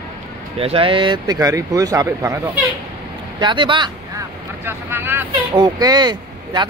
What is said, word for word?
Biasanya tiga ribu sampai banget kok. Hati-hati Pak. Ya, kerja semangat. Oke. Hati-hati.